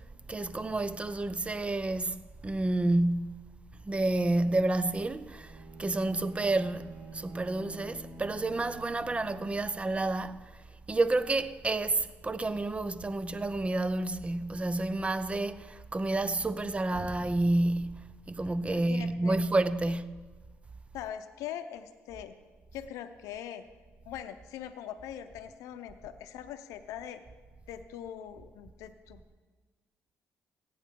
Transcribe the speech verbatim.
que es como estos dulces mmm, de, de Brasil, que son súper, súper dulces, pero soy más buena para la comida salada. Y yo creo que es porque a mí no me gusta mucho la comida dulce. O sea, soy más de comida súper salada y, y como que muy Fíjate, fuerte. ¿sabes qué? Este, yo creo que, bueno, si me pongo a pedirte en este momento esa receta de, de tu, de tu